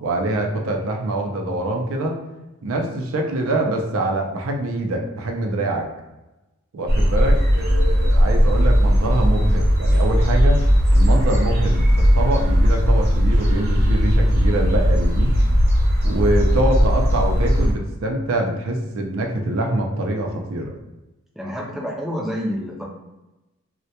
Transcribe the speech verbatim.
وعليها قطعة لحمة واخدة دوران كده، نفس الشكل ده بس على بحجم ايدك، بحجم دراعك، واخد بالك؟ آه عايز اقول لك منظرها مبهر. يعني اول حاجة المنظر مبهر، الطبق بيجي لك طبق كبير وبينزل فيه الريشة الكبيرة البقري دي، وبتقعد تقطع وتاكل، بتستمتع، بتحس بنكهة اللحمة بطريقة خطيرة. يعني هل بتبقى حلوة زي اللي